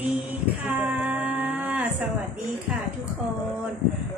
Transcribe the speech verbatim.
ดีค่ะสวัสดีค่ะทุกคน